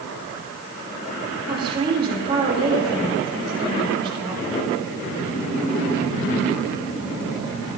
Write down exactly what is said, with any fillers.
"How strange and far away, isn't it?" exclaimed the Watch Dog.